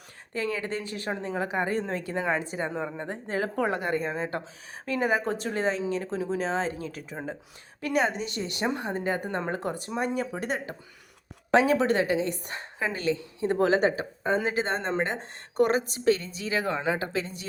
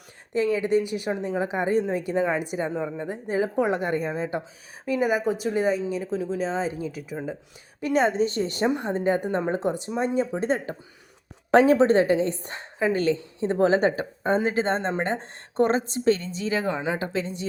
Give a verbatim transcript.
തേങ്ങ എടുത്തതിന് ശേഷമാണ് നിങ്ങൾ കറി ഒന്ന് വയ്ക്കുന്ന കാണിച്ചിരാന്ന് പറഞ്ഞത്. ഇത് എളുപ്പമുള്ള കറിയാണ് കേട്ടോ. പിന്നെ അതാ കൊച്ചുള്ളി ഇതാ ഇങ്ങനെ കുനുകുനാ അരിഞ്ഞിട്ടിട്ടുണ്ട്. പിന്നെ അതിന് ശേഷം അതിൻ്റെ അകത്ത് നമ്മൾ കുറച്ച് മഞ്ഞൾപ്പൊടി തട്ടും. മഞ്ഞൾപ്പൊടി തട്ടും ഗൈസ്, കണ്ടില്ലേ, ഇതുപോലെ തട്ടും. എന്നിട്ട് ഇതാ നമ്മുടെ കുറച്ച് പെരിഞ്ജീരകമാണ് കേട്ടോ. പെരിഞ്ജീരകം